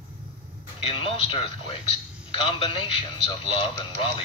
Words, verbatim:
In most earthquakes, combinations of love and Raleigh